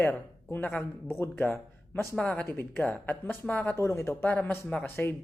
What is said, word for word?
Kung nakabukod ka, mas makakatipid ka at mas makakatulong ito para mas makasave